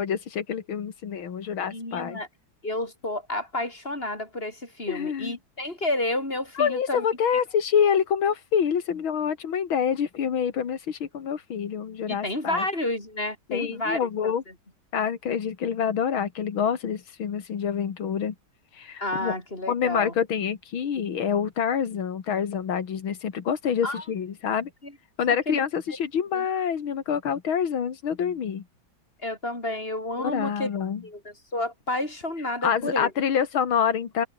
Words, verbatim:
de assistir aquele filme no cinema, o Jurassic Park. Eu sou apaixonada por esse filme. E, sem querer, o meu filho Por isso, eu vou também. até assistir ele com meu filho. Você me deu uma ótima ideia de filme aí pra me assistir com meu filho, E Jurassic tem Park. vários, né? Tem Sim, eu vários. vou. Ah, acredito que ele vai adorar, que ele gosta desses filmes assim de aventura. Uma Ah, que uma memória que legal. eu tenho aqui é o Tarzan, o Tarzan da Disney. Sempre gostei de assistir ele, sabe? Quando Isso, era aquele criança, eu assistia demais. Minha mãe colocava o Tarzan antes de eu dormir. Eu também, eu amo aquele Adorava. filme, eu sou apaixonada As- por A ele. trilha sonora, então,